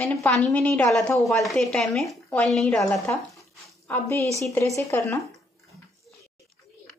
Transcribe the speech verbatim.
मैंने पानी में नहीं डाला था, उबालते टाइम में ऑयल नहीं डाला था। आप भी इसी तरह से करना।